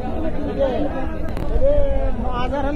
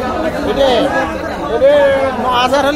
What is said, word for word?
Ini, ini no azhar